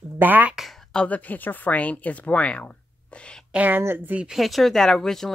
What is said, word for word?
back of the picture frame is brown. And the picture that I originally